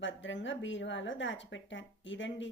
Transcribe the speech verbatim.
భద్రంగా బీరువాలో దాచిపెట్టాను. ఇదండి